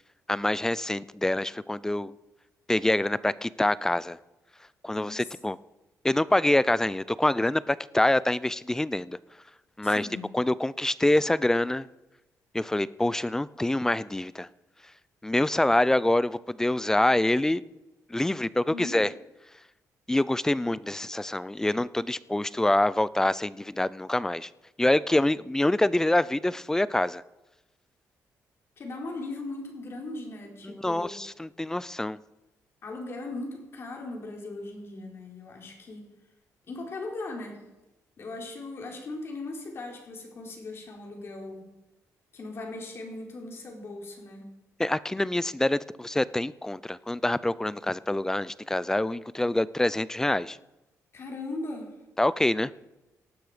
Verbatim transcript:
A mais recente delas foi quando eu peguei a grana pra quitar a casa. Quando você, tipo, eu não paguei a casa ainda, eu tô com a grana pra quitar, ela tá investida e rendendo. Mas, tipo, Sim. quando eu conquistei essa grana, eu falei, poxa, eu não tenho mais dívida. Meu salário agora eu vou poder usar ele livre para o que eu quiser. E eu gostei muito dessa sensação. E eu não estou disposto a voltar a ser endividado nunca mais. E olha que a uni- minha única dívida da vida foi a casa. Que dá um alívio muito grande, né? Tipo, Nossa, tu não tem noção. aluguel é muito caro no Brasil hoje em dia, né? E eu acho que em qualquer lugar, né? Eu acho, eu acho que não tem nenhuma cidade que você consiga achar um aluguel que não vai mexer muito no seu bolso, né? É, aqui na minha cidade você até encontra. Quando eu tava procurando casa para alugar antes de casar, eu encontrei aluguel de trezentos reais. Caramba! Tá ok, né?